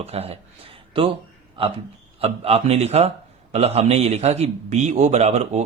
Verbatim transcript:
रखा है। तो आप अब आपने लिखा, मतलब हमने ये लिखा कि बी ओ बराबर ओ